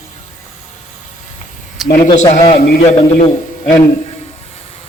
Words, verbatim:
మనతో సహా మీడియా బంధువులు అండ్